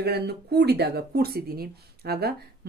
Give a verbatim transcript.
ಗಳನ್ನು ಕೂಡಿದಾಗ ಕೂಡಿಸಿದ್ದೀನಿ ಆಗ